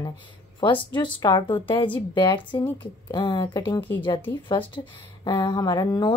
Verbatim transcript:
है। फर्स्ट जो स्टार्ट होता है जी बैक से नहीं कटिंग की जाती, फर्स्ट हमारा नोज